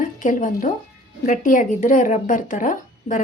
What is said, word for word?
ಕೆಲವೊಂದು ಗಟ್ಟಿಯಾಗಿದ್ದರೆ ರಬ್ಬರ್ ಥರ